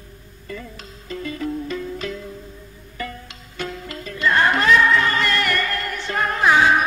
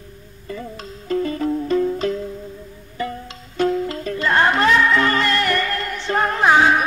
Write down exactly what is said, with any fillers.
(no speech)